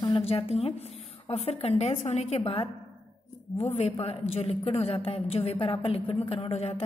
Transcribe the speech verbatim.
लग जाती हैं और फिर कंडेंस होने के बाद वो वेपर जो लिक्विड हो जाता है, जो वेपर आपका लिक्विड में कन्वर्ट हो जाता है